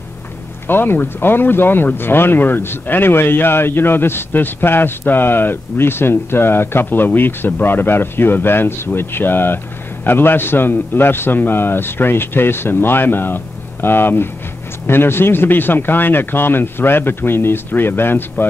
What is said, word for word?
Onwards, onwards, onwards. Onwards. Anyway, uh, you know, this this past uh, recent uh, couple of weeks have brought about a few events which uh, have left some left some uh, strange tastes in my mouth. Um, and there seems to be some kind of common thread between these three events, but